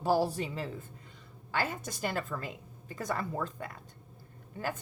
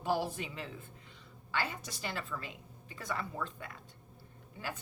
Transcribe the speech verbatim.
ballsy move. I have to stand up for me because I'm worth that. And that's